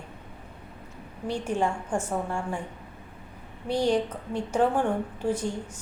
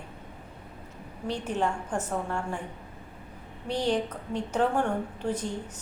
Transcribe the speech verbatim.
मी तिला फसवणार नाही. मी एक मित्र म्हणून तुझी